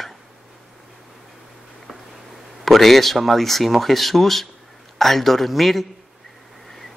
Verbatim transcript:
Por eso, amadísimo Jesús, al dormir,